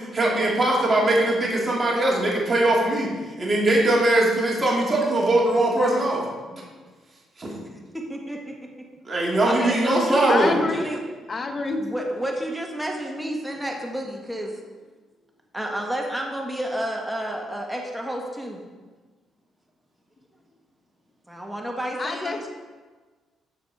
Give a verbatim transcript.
help the imposter by making them think it's somebody else and they can play off of me. And then they dumb ass, because they saw me talking, gonna vote the wrong person off. Hey, no, you need no slide. I agree. I agree. What, what you just messaged me, send that to Boogie, because uh, unless I'm gonna be a, a, a, a extra host too. I don't want nobody saying